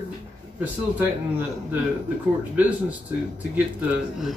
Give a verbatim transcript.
facilitating the, the, the court's business to, to get the, the